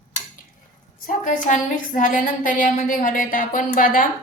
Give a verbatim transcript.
साखर छान मिक्स झाल्यानंतर यामध्ये घालूयात आपण बदाम.